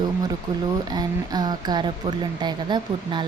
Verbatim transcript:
మురుకులు అండ్ కారపూర్లు ఉంటాయి కదా, పుట్నాలు